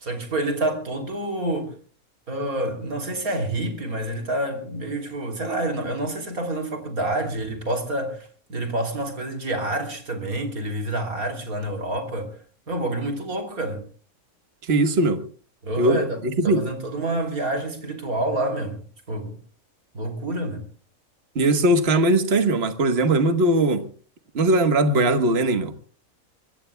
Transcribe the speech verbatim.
Só que, tipo, ele tá todo. Ah, não sei se é hippie, mas ele tá meio, tipo, sei lá, eu não, eu não sei se ele tá fazendo faculdade. Ele posta, ele posta umas coisas de arte também, que ele vive da arte lá na Europa. Meu, um bagulho muito louco, cara. Que isso, meu? Ô, é, Eu, tá, é que tá assim, fazendo toda uma viagem espiritual lá, meu. Tipo, loucura, meu. e esses são os caras mais distantes, meu. Mas, por exemplo, lembra do. Não sei se vai lembrar do Bernardo do Lenin, meu.